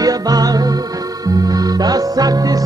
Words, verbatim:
Ball, das sagt es